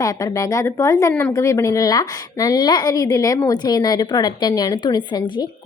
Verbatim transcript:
Paper bag. അതുപോലെ തന്നെ നമുക്ക് വിപണിയിലുള്ള നല്ല രീതിയിൽ മൂവ് ചെയ്യുന്ന ഒരു പ്രൊഡക്റ്റ് തന്നെയാണ് തുണിസഞ്ചി.